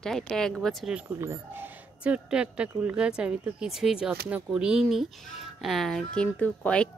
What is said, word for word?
এটা এক বছরের কুল গাছ, ছোট্ট একটা কুল গাছ। আমি তো কিছুই যত্ন করিনি, কিন্তু কয়েক